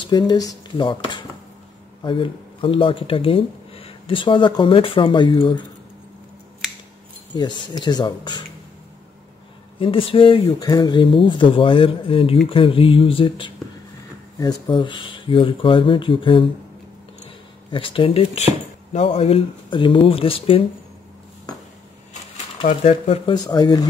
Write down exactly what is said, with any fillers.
pin is locked. I will unlock it again. This was a comment from a viewer. Yes, it is out. In this way you can remove the wire and you can reuse it as per your requirement. You can extend it. Now I will remove this pin. For that purpose I will